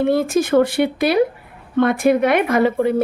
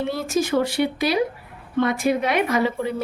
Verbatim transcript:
নিয়েছি সরষের তেল মাছের গায়ে ভালো করে